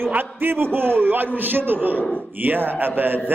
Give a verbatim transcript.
yu'addibuhu wa yunshiduhu ya Aba